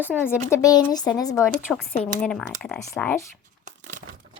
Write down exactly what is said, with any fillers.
Ya, bir de beğenirseniz böyle çok sevinirim arkadaşlar.